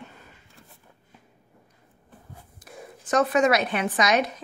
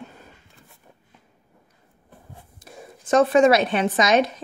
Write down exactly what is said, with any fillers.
So for the right hand side,